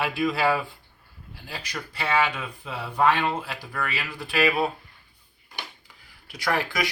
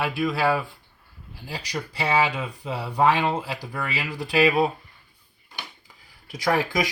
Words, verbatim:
I do have an extra pad of uh, vinyl at the very end of the table to try to cushion